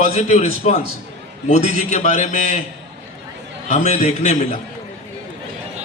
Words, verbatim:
Positive response Modi ji के बारे में हमें देखने मिला।